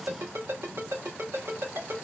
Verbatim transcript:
(no speech)